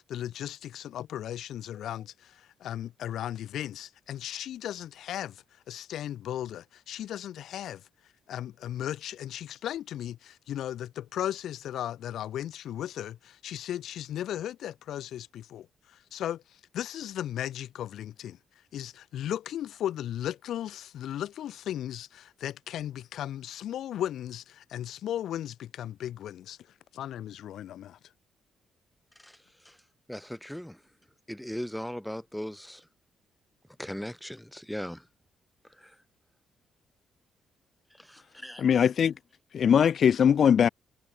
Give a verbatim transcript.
the logistics and operations around um, around events. And she doesn't have a stand builder. She doesn't have um, a merch. And she explained to me, you know, that the process that I that I went through with her, she said she's never heard that process before. So this is the magic of LinkedIn, is looking for the little, the little things that can become small wins, and small wins become big wins. My name is Roy, and I'm out. That's so true. It is all about those connections. Yeah. I mean, I think in my case, I'm going back